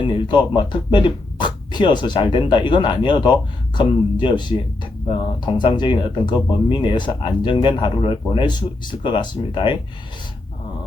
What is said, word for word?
일도 뭐 특별히 팍 튀어서 잘 된다 이건 아니어도 큰 문제 없이 어, 통상적인 어떤 그 범위 내에서 안정된 하루를 보낼 수 있을 것 같습니다.